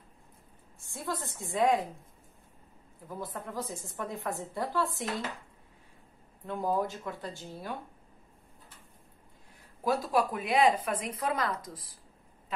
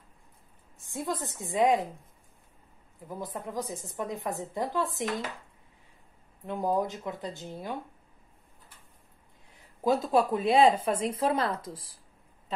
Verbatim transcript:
Se vocês quiserem, eu vou mostrar pra vocês. Vocês podem fazer tanto assim, no molde cortadinho, quanto com a colher fazer em formatos.